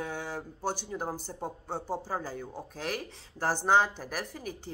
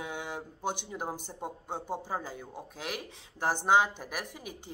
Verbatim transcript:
počinju da vam se popravljaju, ok, da znate definitivno